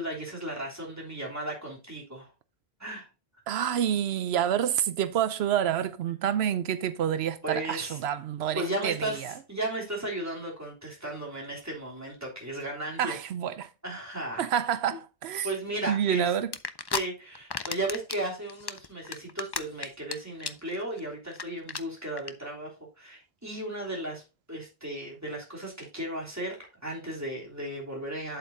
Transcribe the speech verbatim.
y esa es la razón de mi llamada contigo. Ay, a ver si te puedo ayudar. A ver, contame en qué te podría estar Pues, ayudando en pues ya me este estás, día. ya me estás ayudando contestándome en este momento, que es Ay, ganancia. bueno. Ajá. Pues mira, Bien, a ver. este, pues ya ves que hace unos mesecitos pues me quedé sin empleo y ahorita estoy en búsqueda de trabajo. Y una de las, este, de las cosas que quiero hacer antes de, de volver a